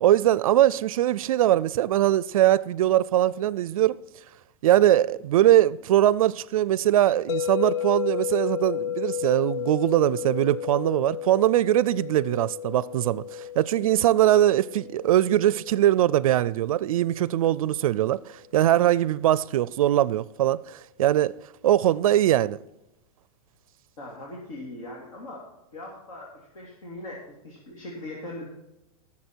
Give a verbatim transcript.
O yüzden ama şimdi şöyle bir şey de var mesela ben hani seyahat videoları falan filan da izliyorum. Yani böyle programlar çıkıyor mesela insanlar puanlıyor mesela zaten bilirsin yani Google'da da mesela böyle puanlama var. Puanlamaya göre de gidilebilir aslında baktığın zaman. Ya çünkü insanlar hani fi- özgürce fikirlerini orada beyan ediyorlar. İyi mi kötü mü olduğunu söylüyorlar. Yani herhangi bir baskı yok, zorlama yok falan. Yani o konuda iyi yani. Ya, tabii ki iyi yani ama bir hafta üç beş gün yine hiçbir şekilde yeterli